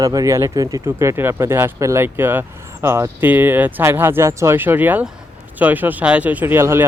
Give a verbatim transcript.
রিয়ালে twenty two ক্যারেটের আপনাদের আসবে লাইক চার হাজার ছয়শো রিয়াল, ছয়শো সাড়ে ছয়শো রিয়াল হলে